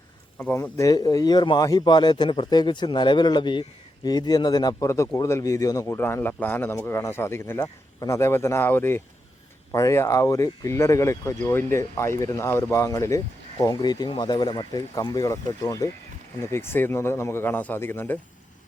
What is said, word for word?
അപ്പം ഈ ഒരു മാഹി പാലയത്തിന് പ്രത്യേകിച്ച് നിലവിലുള്ള വീ വീതി എന്നതിനപ്പുറത്ത് കൂടുതൽ വീതിയൊന്നും കൂട്ടാനുള്ള പ്ലാൻ നമുക്ക് കാണാൻ സാധിക്കുന്നില്ല. പിന്നെ അതേപോലെ തന്നെ ആ ഒരു പഴയ ആ ഒരു പില്ലറുകളൊക്കെ ജോയിൻ്റ് ആയി വരുന്ന ആ ഒരു ഭാഗങ്ങളിൽ കോൺക്രീറ്റിങ്ങും അതേപോലെ മറ്റ് കമ്പികളൊക്കെ ഇട്ടുകൊണ്ട് ഒന്ന് ഫിക്സ് ചെയ്യുന്നത് നമുക്ക് കാണാൻ സാധിക്കുന്നുണ്ട്.